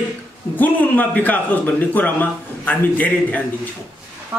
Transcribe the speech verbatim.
गुणगुणमा विकास होस् भन्ने कुरामा हामी धेरै ध्यान दिन्छौं।